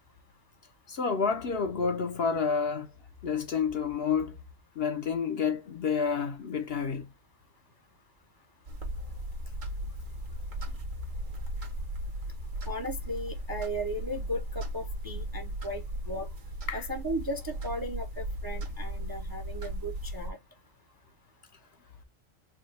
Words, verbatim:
So, what you go to for uh, listening to mood when things get be, uh, bit heavy? Honestly, a really good cup of tea and quiet walk, or sometimes just calling up a friend and uh, having a good chat.